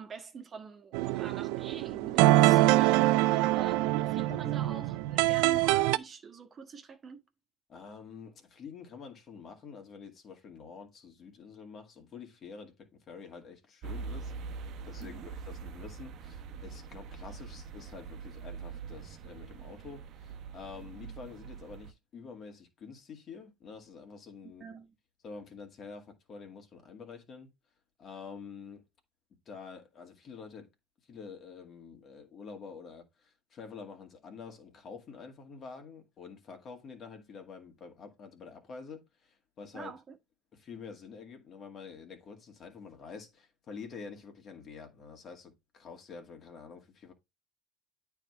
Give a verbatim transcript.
Am besten von, von A nach B. Äh, fliegt man da auch gerne so kurze Strecken? Ähm, fliegen kann man schon machen, also wenn du jetzt zum Beispiel Nord- zu Südinsel machst, obwohl die Fähre, die Picton Ferry halt echt schön ist, deswegen würde ich das nicht missen. Ich glaube, klassisch ist halt wirklich einfach das äh, mit dem Auto. Ähm, Mietwagen sind jetzt aber nicht übermäßig günstig hier. Ne? Das ist einfach so ein, ja. sagen wir mal, ein finanzieller Faktor, den muss man einberechnen. Ähm, da, also viele Leute, viele ähm, äh, Urlauber oder Traveler machen es anders und kaufen einfach einen Wagen und verkaufen den dann halt wieder beim, beim Ab, also bei der Abreise, was ah, halt okay. viel mehr Sinn ergibt, ne? Weil man in der kurzen Zeit, wo man reist, verliert er ja nicht wirklich an Wert. Ne? Das heißt, du kaufst dir halt, keine Ahnung, für vier